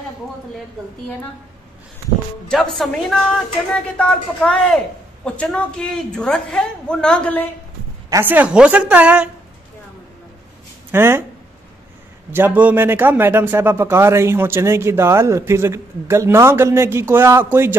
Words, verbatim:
बहुत लेट गलती है ना। जब समीना चने की दाल पकाए और चनों की जरूरत है वो ना गले, ऐसे हो सकता है? क्या मतलब है? जब मैंने कहा मैडम साहबा पका रही हो चने की दाल, फिर गल, ना गलने की कोई कोई